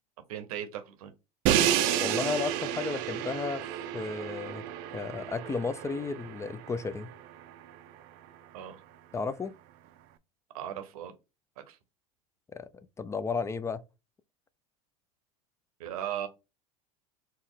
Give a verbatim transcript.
طب أنت إيه بتاكله طيب؟ والله انا اكتر حاجه بحبها في كاكل مصري ال- الكشري. اه، تعرفه؟ أعرف اه أكل. طب ده عباره عن ايه بقى؟ آه